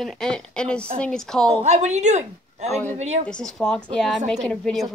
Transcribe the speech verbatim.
And, and, and his oh, thing is called... Oh, hi, what are you doing? I'm oh, making a video? This is Fox. Yeah, I'm making thing? a video.